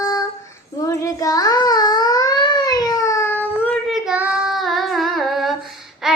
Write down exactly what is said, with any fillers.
முருகா